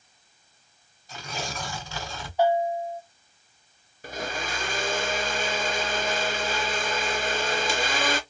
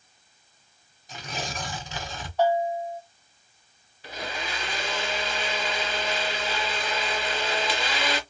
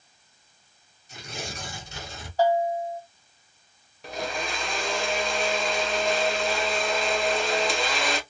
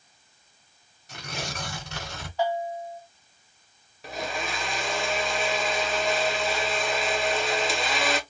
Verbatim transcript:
(no speech)